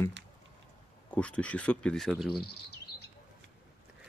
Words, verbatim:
Коштує шістсот п'ятдесят гривень.